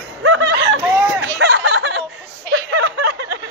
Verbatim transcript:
Or a vegetable potato.